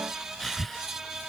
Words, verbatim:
(no speech)